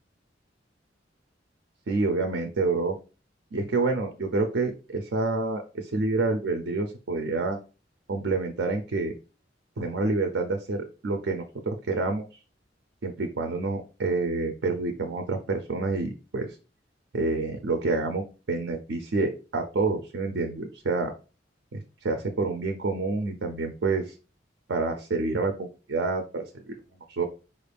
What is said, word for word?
Sí, obviamente, bro. Y es que, bueno, yo creo que esa, ese libre albedrío se podría complementar en que tenemos la libertad de hacer lo que nosotros queramos, siempre y cuando no eh, perjudiquemos a otras personas y pues eh, lo que hagamos beneficie a todos, ¿sí me entiendes? O sea, eh, se hace por un bien común y también pues para servir a la comunidad, para servir a nosotros.